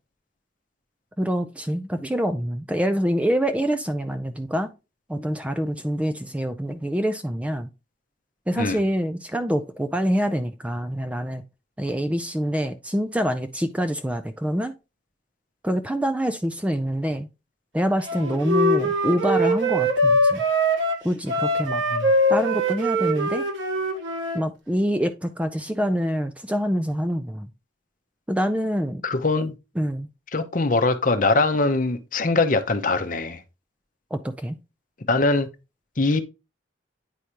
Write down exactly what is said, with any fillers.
그렇지. 그러니까 필요 없는. 그러니까 예를 들어서 이게 일 회, 일회성에 맞냐, 누가 어떤 자료를 준비해 주세요. 근데 그게 일회성이야. 근데 음, 사실 시간도 없고 빨리 해야 되니까 그냥 나는 만약에 에이비씨인데 진짜 만약에 D까지 줘야 돼. 그러면 그렇게 판단하에 줄 수는 있는데 내가 봤을 땐 너무 오바를 한 것 같은 거지. 굳이 그렇게 막 다른 것도 해야 되는데 막 이에프까지 시간을 투자하면서 하는 거야. 나는 그건 음 조금 뭐랄까, 나랑은 생각이 약간 다르네. 어떻게? 나는 이